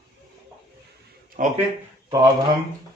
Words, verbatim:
okay, तो अब हम